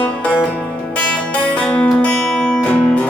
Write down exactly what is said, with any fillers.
(no speech)